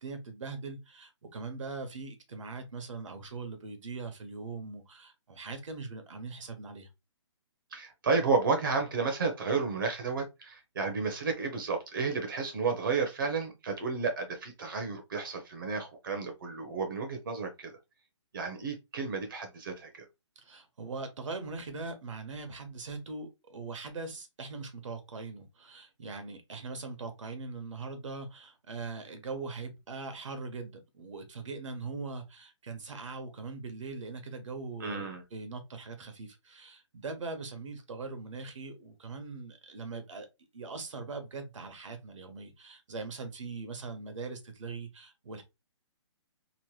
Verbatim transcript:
الدنيا بتتبهدل، وكمان بقى في اجتماعات مثلًا أو شغل بيضيع في اليوم و وحاجات كده مش بنبقى عاملين حسابنا عليها. طيب هو بوجه عام كده مثلًا التغيُّر المناخي دوّة يعني بيمثّل لك إيه بالضبط؟ إيه اللي بتحس إن هو اتغيّر فعلًا فتقول لأ، ده في تغيُّر بيحصل في المناخ والكلام ده كُلّه، هو من وجهة نظرك كده، يعني إيه الكلمة دي بحد ذاتها كده؟ هو التغير المناخي ده معناه بحد ذاته هو حدث إحنا مش متوقعينه، يعني إحنا مثلًا متوقعين إن النهارده آآ الجو هيبقى حَر جدًا، واتفاجئنا إن هو كان ساقعة وكمان بالليل لقينا كده الجو إمم. بينطّر حاجات خفيفة، ده بقى باسميه التغير المناخي، وكمان لمّا يبقى يأثّر بقى بجد على حياتنا اليومية، زي مثلًا في مثلًا مدارس تتلغي وال